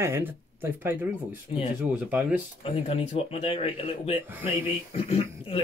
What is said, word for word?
and they've paid their invoice, which yeah. is always a bonus. I think I need to up my day rate a little bit, maybe.